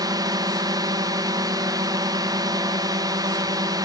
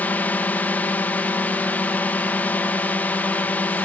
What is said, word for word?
(no speech)